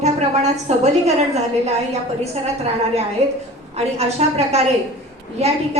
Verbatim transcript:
मोठ्या प्रमाणात सबलीकरण झालेलं आहे, या परिसरात राहणारे आहेत आणि अशा प्रकारे या ठिकाणी